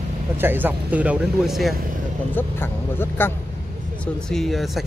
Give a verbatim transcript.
Nó chạy dọc từ đầu đến đuôi xe, còn rất thẳng và rất căng. Sơn si sạch